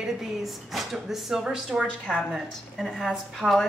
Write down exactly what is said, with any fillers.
These, this silver storage cabinet, and it has polished